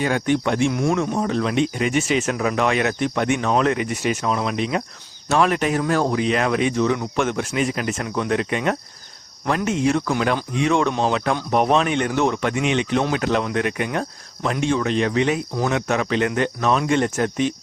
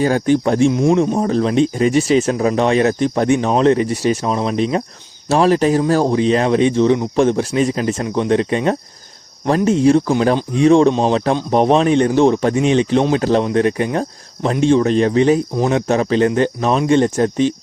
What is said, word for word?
ரெண்டாயிரத்தி பதிமூணு மாடல் வண்டி, ரெஜிஸ்ட்ரேஷன் ரெண்டாயிரத்தி பதினாலு ரெஜிஸ்ட்ரேஷன் ஆன வண்டிங்க. நாலு டயருமே ஒரு ஏவரேஜ் ஒரு முப்பது பர்சன்டேஜ் கண்டிஷனுக்கு வந்து இருக்குங்க. வண்டி இருக்கும் இடம் ஈரோடு மாவட்டம் பவானியிலிருந்து ஒரு பதினேழு கிலோமீட்டரில் வந்து இருக்குங்க. வண்டியுடைய விலை ஓனர் தரப்பிலிருந்து நான்கு லட்சத்தி